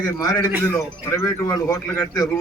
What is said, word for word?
మారేడుమిల్లిలో private వాళ్ళు hotel కడితే room